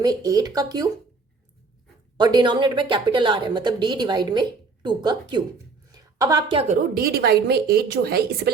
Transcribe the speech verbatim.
में एट का क्यूब और डिनोमिनेटर में कैपिटल आर है, मतलब डी डिवाइड में टू का क्यूब। अब आप क्या करो, डी डिवाइड में एट जो है इस